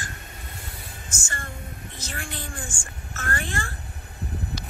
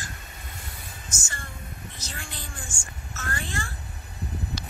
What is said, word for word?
So, your name is Aria?